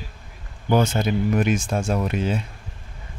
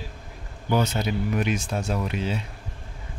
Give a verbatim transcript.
बहुत सारे मेमोरीज ताज़ा हो रही है